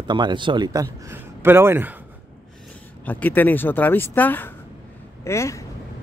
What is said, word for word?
tomar el sol y tal. Pero bueno, aquí tenéis otra vista, ¿eh?